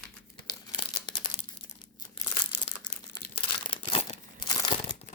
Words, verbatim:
(no speech)